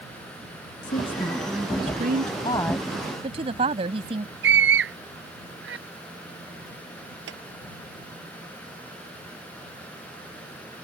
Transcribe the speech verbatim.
Since then, it was a strange thought, but to the father he seemed...